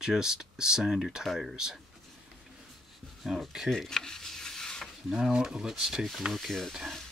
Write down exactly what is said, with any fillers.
just sand your tires. Okay, now let's take a look at